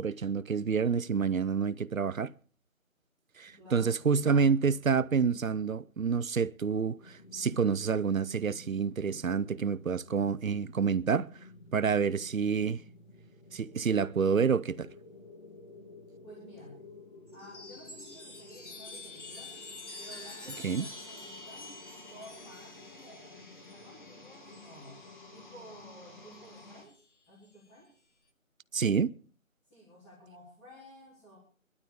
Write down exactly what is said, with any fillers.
aprovechando que es viernes y mañana no hay que trabajar. Entonces, Wow. justamente estaba pensando, no sé tú si conoces alguna serie así interesante que me puedas co- eh, comentar para ver si, si, si la puedo ver o qué tal. Pues mira, ah, yo no soy mucho de series, soy más de películas, pero las Ok, series que me recomiendan son más de, o sea, no antiguas, sino tipo el tiempo de Friends. ¿Has visto Friends? sí, Sí, o sea, como Friends o